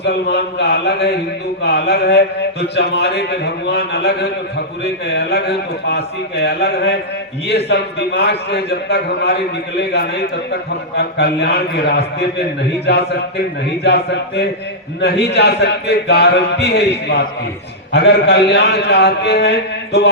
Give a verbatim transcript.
मुसलमान का अलग है, हिंदू का अलग है, तो चमारे के भगवान अलग है, तो ठकुरे के अलग है, तो पासी के अलग है। ये सब दिमाग से जब तक हमारे निकलेगा नहीं तब तक हम कल्याण के रास्ते पे नहीं जा सकते, नहीं जा सकते, नहीं जा सकते। गारंटी है इस बात की। अगर कल्याण चाहते हैं तो